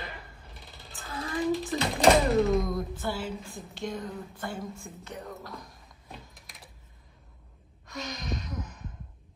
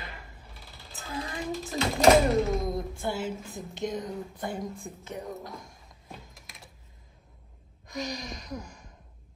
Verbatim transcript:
Time to go, time to go, time to go.